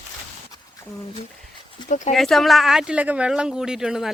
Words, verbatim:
നമ്മൾ ആറ്റിലൊക്കെ വെള്ളം കൂടിയിട്ടുണ്ട്.